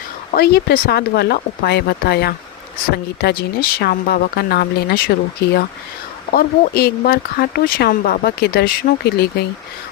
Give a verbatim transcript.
और ये प्रसाद वाला उपाय बताया। संगीता जी ने श्याम बाबा का नाम लेना शुरू किया और वो एक बार खाटू श्याम बाबा के दर्शनों के लिए गई।